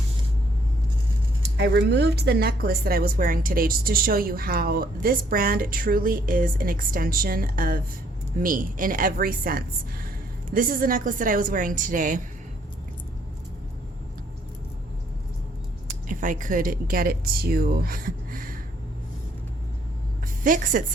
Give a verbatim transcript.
I removed the necklace that I was wearing today just to show you how this brand truly is an extension of me in every sense. This is the necklace that I was wearing today. If I could get it to fix itself.